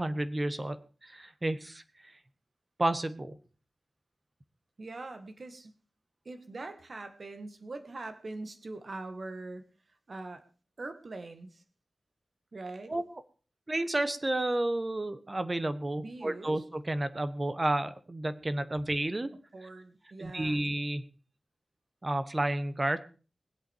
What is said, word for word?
hundred years old, if possible. Yeah, because if that happens, what happens to our uh, airplanes, right? So, planes are still available Be for those used, who cannot avo uh, that cannot avail afford. Yeah. the, uh, flying cart.